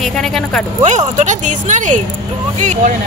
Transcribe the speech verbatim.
এখানে কেন কাটবো? ওই অতটা দিস না রে, তোমাকে করে না।